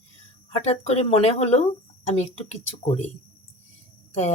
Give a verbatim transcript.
হঠাৎ করে মনে হলো আমি একটু কিছু করি।